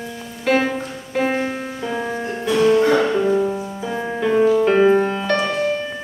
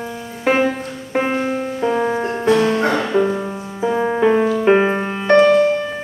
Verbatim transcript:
(no speech)